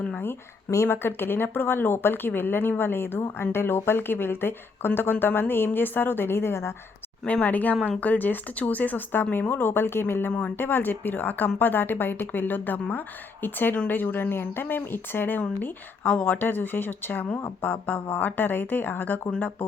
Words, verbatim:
ఉన్నాయి. మేము అక్కడికి వెళ్ళినప్పుడు వాళ్ళు లోపలికి వెళ్ళనివ్వలేదు. అంటే లోపలికి వెళ్తే కొంత కొంతమంది ఏం చేస్తారో తెలియదు కదా. మేము అడిగాము, అంకుల్ జస్ట్ చూసేసి వస్తాం, మేము లోపలికి ఏమి వెళ్ళాము అంటే వాళ్ళు చెప్పారు ఆ కంప దాటి బయటికి వెళ్ళొద్దమ్మా, ఇటు సైడ్ ఉండే చూడండి అంటే మేము ఇటు సైడే ఉండి ఆ వాటర్ చూసేసి వచ్చాము. అబ్బా అబ్బా వాటర్ అయితే ఆగకుండా